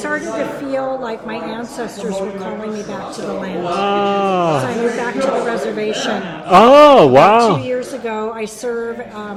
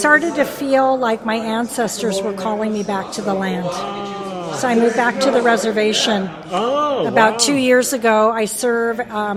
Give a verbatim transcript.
started to feel like my ancestors were calling me back to the land. Oh. So I moved back to the reservation. Oh, wow. About two years ago, I serve um,